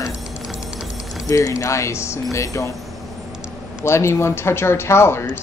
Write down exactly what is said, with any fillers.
very nice and they don't let anyone touch our towers.